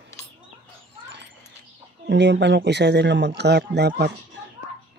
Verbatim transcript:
Hindi yung paano kay sa atin lang mag-cut. Dapat